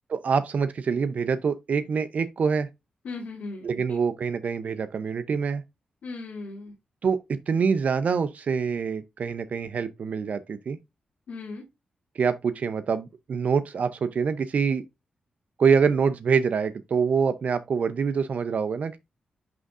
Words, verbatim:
तो आप समझ के चलिए भेजा तो एक ने एक को है, हुँ, हुँ, हुँ। लेकिन जी। वो कहीं न कहीं भेजा कम्युनिटी में है। हुँ। तो इतनी ज़्यादा उससे कहीं न कहीं हेल्प मिल जाती थी हुँ। कि आप पूछिए मत। अब नोट्स आप सोचिए ना किसी कोई अगर नोट्स भेज रहा है तो वो अपने आप को वर्दी भी तो समझ रहा होगा ना